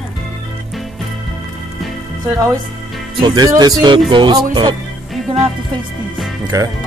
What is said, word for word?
So it always. So this this hook goes up. Have, you're gonna have to face these. Okay.